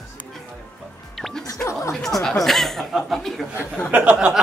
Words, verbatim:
자신이